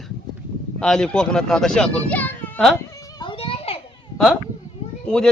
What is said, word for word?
आली कोकणात आता शहापूर हा हा उद्या